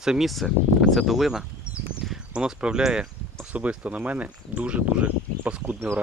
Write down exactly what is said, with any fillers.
Це місце, ця долина, воно справляє особисто на мене дуже-дуже паскудне враження.